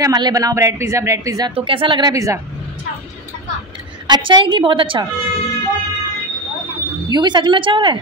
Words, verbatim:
हमारे लिए बनाओ ब्रेड पिज़्ज़ा। ब्रेड पिज़्ज़ा तो कैसा लग रहा है पिज़्ज़ा? अच्छा है कि बहुत अच्छा? यू भी सच में अच्छा हो रहा है?